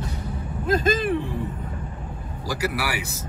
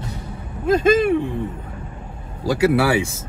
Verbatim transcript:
Woohoo! Looking nice.